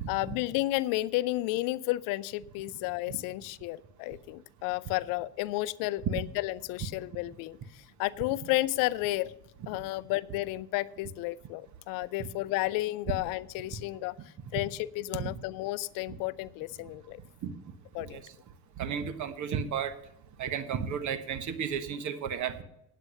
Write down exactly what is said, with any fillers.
Uh, building and maintaining meaningful friendship is uh, essential, I think, uh, for uh, emotional, mental, and social well-being. Uh, true friends are rare, uh, but their impact is lifelong. Uh, therefore, valuing uh, and cherishing uh, friendship is one of the most important lesson in life, according to Yes. me. Coming to conclusion part, I can conclude like friendship is essential for a happy